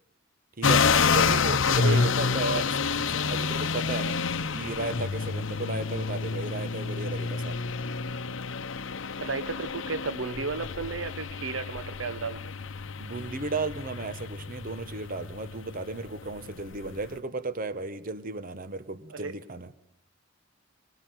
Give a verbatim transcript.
ठीक है। तो पता है कि रायता कैसे बनता है, तो रायता बता दे भाई, रायता बढ़िया लगेगा साथ। रायता तो तू कैसा बूंदी वाला पसंद है या फिर खीरा टमाटर प्याज डाल? बूंदी भी डाल दूंगा मैं, ऐसा कुछ नहीं है, दोनों चीज़ें डाल दूंगा। तू बता दे मेरे को कौन सा जल्दी बन जाए, तेरे को पता तो है भाई, जल्दी बनाना है मेरे को, अरे जल्दी खाना है।